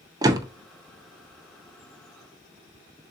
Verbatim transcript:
(no speech)